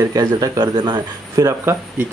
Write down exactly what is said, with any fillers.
Cash data कर देना है। फिर आपका